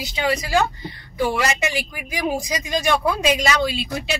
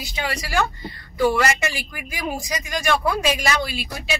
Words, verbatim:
জিনিসটা হয়েছিল, তো একটা লিকুইড দিয়ে মুছে দিল, যখন দেখলাম ওই লিকুইডটা